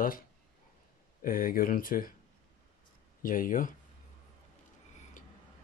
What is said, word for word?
e, görüntü yayıyor.